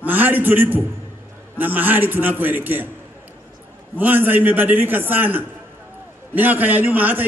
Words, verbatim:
mahali tulipo na mahali tunapoelekea. Mwanza imebadilika sana. Miaka ya nyuma hata